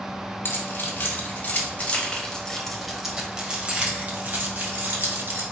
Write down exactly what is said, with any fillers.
(no speech)